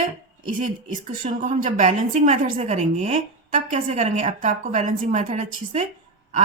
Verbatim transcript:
इसे इस क्वेश्चन को हम जब बैलेंसिंग मेथड से करेंगे तब कैसे करेंगे, अब तो आपको बैलेंसिंग मेथड अच्छी से